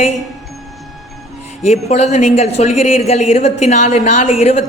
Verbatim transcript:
இப்பொழுது நீங்கள் சொல்கிறீர்கள் இருபத்தி நாலு நாலு இருபத்தி